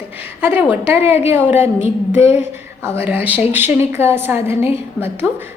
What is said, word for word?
ಆದರೆ ಒಟ್ಟಾರೆಯಾಗಿ ಅವರ ನಿದ್ದೆ, ಅವರ ಶೈಕ್ಷಣಿಕ ಸಾಧನೆ ಮತ್ತು